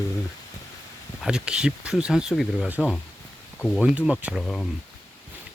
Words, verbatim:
그 아주 깊은 산 속에 들어가서 그 원두막처럼